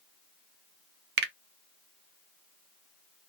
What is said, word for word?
(no speech)